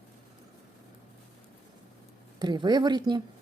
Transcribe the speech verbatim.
три виворітні,